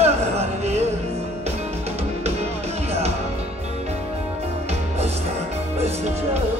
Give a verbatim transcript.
Everybody is. Yeah. Mister Mister Joe.